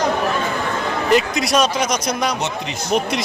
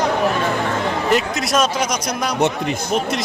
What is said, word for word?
একত্রিশ হাজার টাকা চাচ্ছেন না? বত্রিশ বত্রিশ